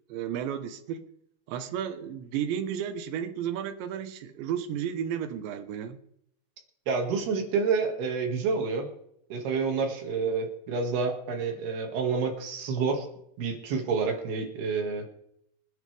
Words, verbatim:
e, melodisidir. Aslında dediğin güzel bir şey. Ben ilk bu zamana kadar hiç Rus müziği dinlemedim galiba ya. Ya Rus müzikleri de e, güzel oluyor. E, tabii onlar e, biraz daha hani e, anlaması zor bir Türk olarak ne e,